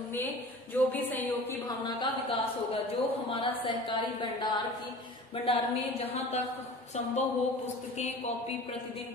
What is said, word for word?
में जो भी सहयोग की भावना का विकास होगा, जो हमारा सहकारी भंडार की भंडार में जहां तक संभव हो पुस्तकें, कॉपी प्रतिदिन